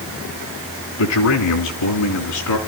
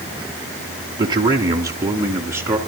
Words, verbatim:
The geraniums blooming in the start